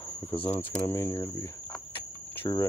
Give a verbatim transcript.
because then it's going to mean you're going to be true right.